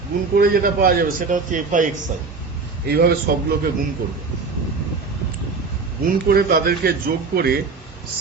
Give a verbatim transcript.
গুণ করে যেটা পাওয়া যাবে সেটা হচ্ছে এফ আই এক্স আই। এইভাবে সবগুলোকে গুণ করবে, গুণ করে তাদেরকে যোগ করে